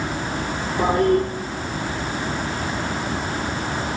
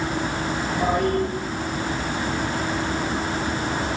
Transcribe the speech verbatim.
Bye.